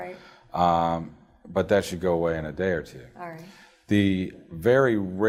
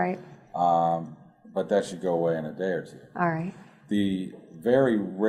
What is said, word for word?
Right. Um, but that should go away in a day or two. All right. The very rare